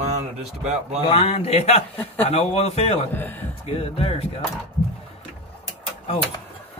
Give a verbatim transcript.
Blind or just about blind? Blind, yeah. I know what I'm feeling. It's good there, Scott. Oh,